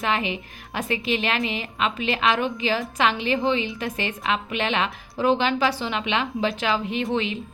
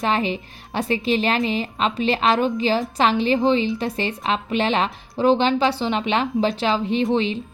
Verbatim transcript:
आहे. असे केल्याने आपले आरोग्य चांगले होईल, तसेच आपल्याला रोगांपासून आपला बचावही होईल.